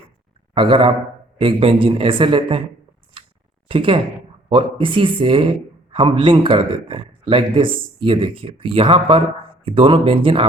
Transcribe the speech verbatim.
अगर आप एक बेंजीन ऐसे लेते हैं, ठीक है, और इसी से हम लिंक कर देते हैं लाइक दिस, ये देखिए, तो यहाँ पर दोनों बेंजीन